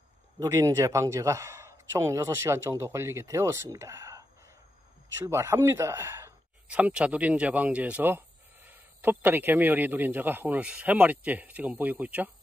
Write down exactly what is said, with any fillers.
누린재 방제가 총 여섯 시간 정도 걸리게 되었습니다. 출발합니다. 삼 차 누린재 방제에서 톱다리 개미오리 누린재가 오늘 세 마리째 지금 보이고 있죠.